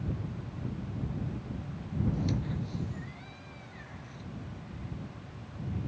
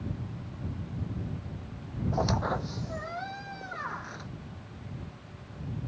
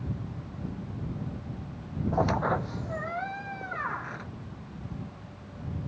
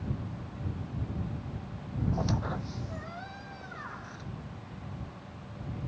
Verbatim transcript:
(no speech)